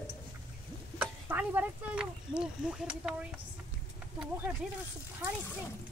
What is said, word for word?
পানি বাড়াচ্ছে মুখের ভিতরে তো মুখের ভিতরে পানি